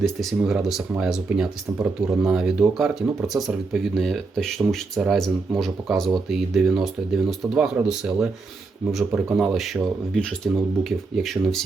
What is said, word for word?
десять сім градусах має зупинятись температура на відеокарті. Ну, процесор відповідний, тому що це Ryzen може показувати і дев'яносто, і дев'яносто два градуси, але ми вже переконали, що в більшості ноутбуків, якщо не всі,